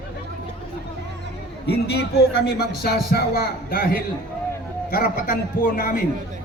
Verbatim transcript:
Hindi po kami magsasawa dahil karapatan po namin